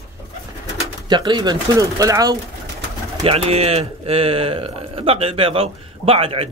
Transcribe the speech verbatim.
تقريبا كلهم طلعوا يعني بقي بيضة وبعد عندنا.